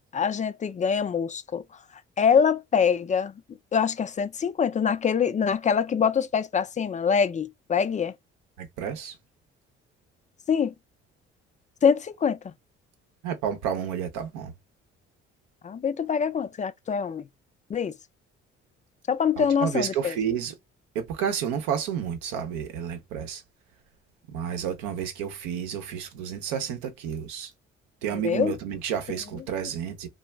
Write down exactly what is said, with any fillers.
A gente ganha músculo. Ela pega, eu acho que é cento e cinquenta naquele, naquela que bota os pés para cima, leg, leg é? Leg press? Sim, cento e cinquenta. É, pra, pra uma mulher tá bom. Ah, e tu pega quanto, já que tu é homem? Diz. Só para não A ter uma última noção vez de que eu peso. fiz, é porque assim, eu não faço muito, sabe, é leg press. Mas a última vez que eu fiz, eu fiz com duzentos e sessenta quilos. Tem um amigo meu Meu também que já fez com Deus. trezentos